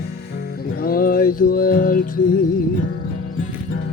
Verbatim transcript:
Rise well tree